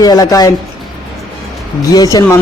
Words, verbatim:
এলাকায় গিয়েছেন